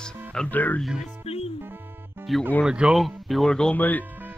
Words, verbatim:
How dare you? You wanna go? You wanna go, mate?